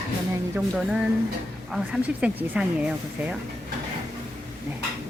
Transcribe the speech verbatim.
그러면 이 정도는 어, 삼십 센티미터 이상이에요. 보세요. 네.